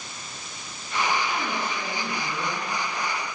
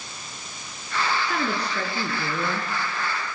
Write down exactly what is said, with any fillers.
Kind of stretchy area.